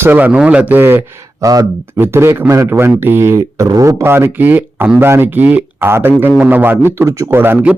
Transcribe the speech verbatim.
లను లేకపోతే వ్యతిరేకమైనటువంటి రూపానికి అందానికి ఆటంకంగా ఉన్న వాటిని తుడుచుకోవడానికి